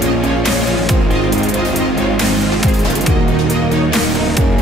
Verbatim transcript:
(no speech)